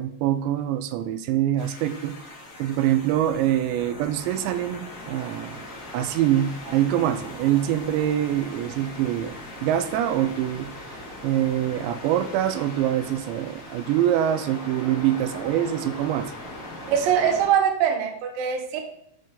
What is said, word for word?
un poco sobre ese aspecto, porque por ejemplo, eh, cuando ustedes salen a, a cine, ahí cómo hacen, él siempre es el que gasta o tú eh, aportas o tú a veces eh, ayudas o tú lo invitas a veces o cómo haces. Eso, eso va a depender, porque sí.